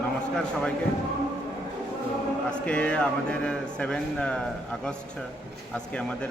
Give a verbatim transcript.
নমস্কার সবাইকে। তো আজকে আমাদের সেভেন আগস্ট আজকে আমাদের